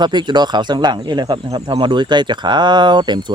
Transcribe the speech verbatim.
พริกจะดอขาวสังหลังนี่เลยครับนะครับถ้ามาดูใกล้จะขาวเต็มสวน